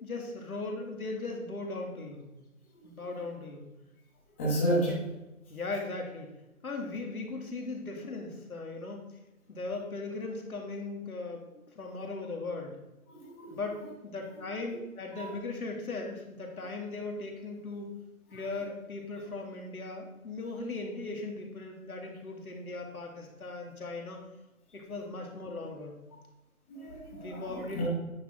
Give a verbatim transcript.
just roll, they'll just bow down to you, bow down to you. Is it? Yeah, exactly. And we, we could see this difference. Uh, you know, there were pilgrims coming uh, from all over the world, but the time at the immigration itself, the time they were taking to clear people from India, mostly Asian people, that includes India, Pakistan, China, it was much more longer. We've already